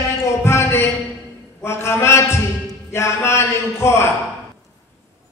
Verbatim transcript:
Kwa upande wa kamati ya amani mkoa,